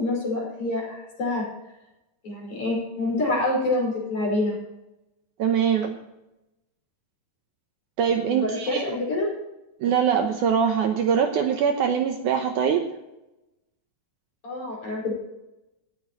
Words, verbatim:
في نفس الوقت هي حاساها يعني إيه، ممتعة أوي كده وأنتِ بتلعبيها. تمام. طيب ما أنتِ جربتيهاش قبل كده؟ لا، لأ بصراحة، أنتِ جربتِ قبل كده تتعلمي سباحة طيب؟ آه، أنا كنت